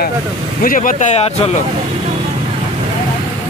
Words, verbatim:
मुझे पता है यार, चलो।